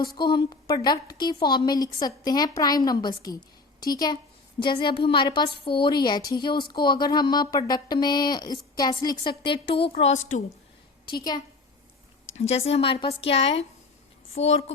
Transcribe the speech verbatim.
उसको हम प्रोडक्ट की फॉर्म में लिख सकते हैं प्राइम नंबर्स की, ठीक है। जैसे अभी हमारे पास फोर ही है, ठीक है, उसको अगर हम प्रोडक्ट में कैसे लिख सकते हैं, टू क्रॉस टू, ठीक है। जैसे हमारे पास क्या है, फोर को